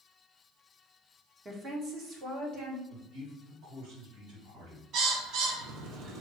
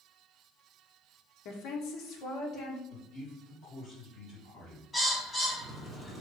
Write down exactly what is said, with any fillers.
Sir Francis swallowed down. If the courses be departed.